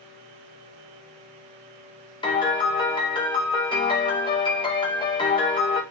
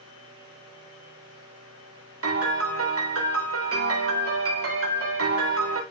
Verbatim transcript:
(no speech)